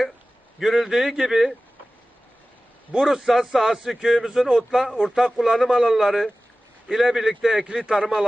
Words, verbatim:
görüldüğü gibi bu ruhsat sahası köyümüzün ortak kullanım alanları ile birlikte ekili tarım alanları